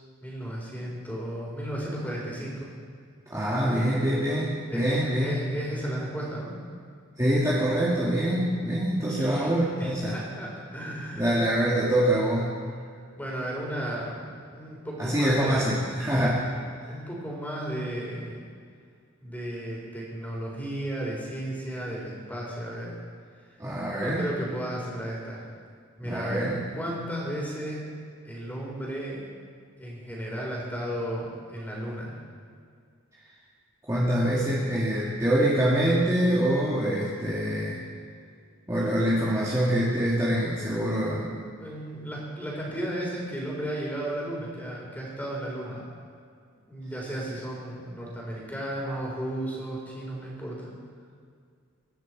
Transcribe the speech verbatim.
mil novecientos, mil novecientos cuarenta y cinco. Ah, bien, bien, bien, Es, bien, bien. es- es esa la respuesta, ¿no? Sí, está correcto, bien, bien. Entonces vas a uno, entonces. Dale, a ver, te toca a vos. Bueno, a ver, una un poco Así de más de, fácil. un poco más de, de tecnología, de ciencia, del espacio. A ver, A yo creo ver, que puedas hacerla esta. Mira, a a ver, ver. ¿cuántas veces el hombre en general ha estado en la luna? ¿Cuántas veces eh, teóricamente o, este, o, la o la información que debe estar en seguro? En la, la cantidad de veces que el hombre ha llegado a la luna, que ha, que ha estado en la luna, ya sea si son norteamericanos, rusos, chinos, no importa.